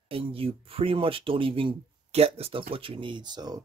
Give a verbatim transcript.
and you pretty much don't even get the stuff what you need. So